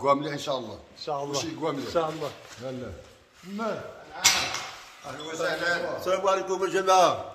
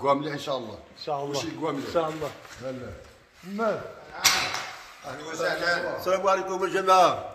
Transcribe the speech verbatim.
قوى مليح ان شاء الله. ان شاء الله. كلشي قوى مليح. ان شاء الله. لا لا. اهلا وسهلا. السلام عليكم يا جماعه.